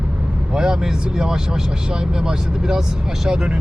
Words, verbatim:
Bayağı menzil yavaş yavaş aşağı inmeye başladı. Biraz aşağı dönün.